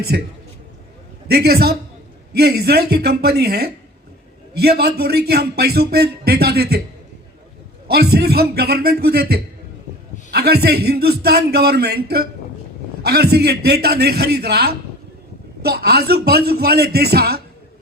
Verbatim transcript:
देखिए साहब, ये इजराइल की कंपनी है, ये बात बोल रही कि हम पैसों पे डेटा देते और सिर्फ हम गवर्नमेंट को देते। अगर से हिंदुस्तान गवर्नमेंट अगर से ये डेटा नहीं खरीद रहा तो आजुक बाजुक वाले देशा